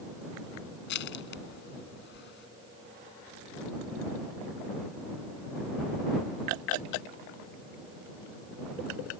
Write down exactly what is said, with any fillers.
(no speech)